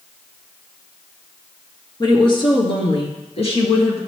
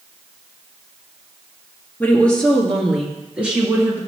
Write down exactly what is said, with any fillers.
But it was so lonely that she would have